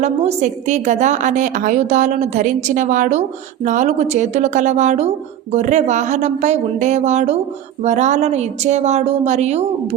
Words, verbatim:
బలము, శక్తి, గద అనే ఆయుధాలను ధరించినవాడు, నాలుగు చేతులు కలవాడు, గొర్రె వాహనంపై ఉండేవాడు, వరాలను ఇచ్చేవాడు మరియు